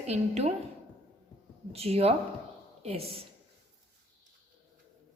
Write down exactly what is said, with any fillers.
into g of s.